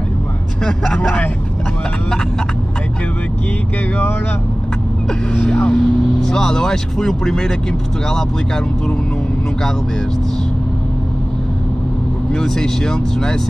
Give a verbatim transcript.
Não é? Acaba aqui que agora... Tchau. Pessoal, eu acho que fui o primeiro aqui em Portugal a aplicar um turbo num, num carro destes. Porque mil e seiscentos, não é?